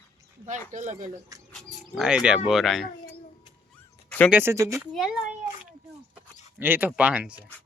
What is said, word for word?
ભાઈ તો અલગ અલગ આઈ રહ્યા બોર આયા શું કે છે ચુકી યેલો યેલો જો એ તો પાન છે